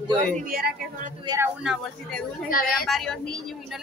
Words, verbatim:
Yo si viera que solo tuviera una bolsita de dulces y hubiera varios niños y no